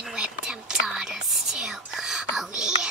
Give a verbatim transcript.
whipped them daughters too. Oh